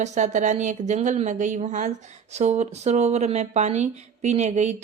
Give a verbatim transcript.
पश्चात रानी एक जंगल में गई। वहां सरोवर में पानी पीने गई